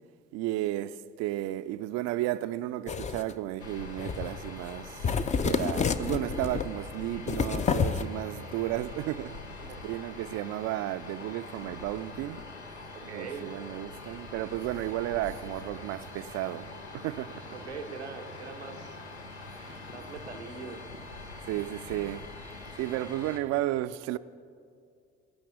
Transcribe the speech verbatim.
Y este, y pues bueno, había también uno que escuchaba como de heavy metal, así más, era, pues bueno, estaba como Slipknot, así más duras. Y uno que se llamaba The Bullet for My Valentine, okay. Si igual me gustan, pero pues bueno, igual era como rock más pesado. Ok, era, era más, más metalillo. Sí, sí, sí, sí, pero pues bueno, igual se lo